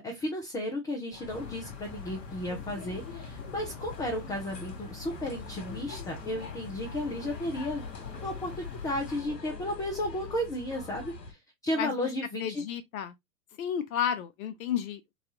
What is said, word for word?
é financeiro, que a gente não disse pra ninguém que ia fazer, mas como era um casamento super intimista, eu entendi que ali já teria uma oportunidade de ter pelo menos alguma coisinha, sabe. Tinha Mas valor você de vinte. acredita sim, claro, eu entendi.